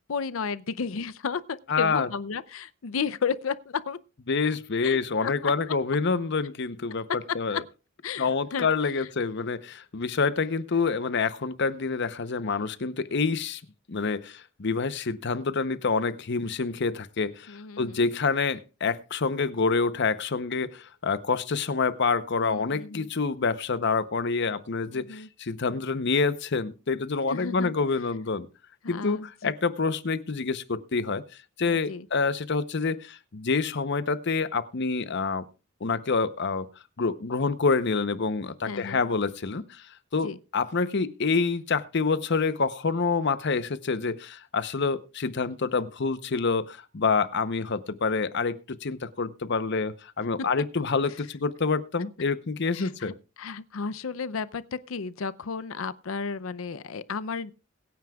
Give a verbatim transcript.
পরিণয়ের দিকে গেলাম এবং আ আমরা বিয়ে করে ফেললাম। বেশ, বেশ। অনেক, অনেক অভিনন্দন কিন্তু ব্যাপারটা চমৎকার লেগেছে। মানে বিষয়টা কিন্তু এ মানে এখনকার দিনে দেখা যায় মানুষ কিন্তু এই স মানে বিবাহের সিদ্ধান্তটা নিতে অনেক হিমশিম খেয়ে থাকে। হুম, হুম, তো হুম। যেখানে একসঙ্গে গড়ে ওঠা, একসঙ্গে আ কষ্টের সময় পার করা, হুম, অনেক হুম, হুম। কিছু ব্যবসা দাঁড়া করিয়ে আপনারা হুম, যে হুম। সিদ্ধান্তটা নিয়েছেন, তো এটার জন্য অনেক, অনেক অভিনন্দন। কিন্তু আচ্ছা। একটা প্রশ্ন একটু জিজ্ঞেস করতেই হয় যে, জি। আ সেটা হচ্ছে যে, যে সময়টাতে আপনি আ উনাকে অ আ গ্র গ্রহণ করে নিলেন এবং তাকে হ্যাঁ, হ্যাঁ। হ্যাঁ বলেছিলেন। তো জি। আপনার কি এই চার টি বছরে কখনো মাথায় এসেছে যে, আসলেও সিদ্ধান্তটা ভুল ছিল বা আমি হতে পারে আরেকটু চিন্তা করতে পারলে আমি আরেকটু ভালো কিছু করতে পারতাম? এরকম কি এসেছে? আসলে ব্যাপারটা কি যখন আপনার মানে এ আমার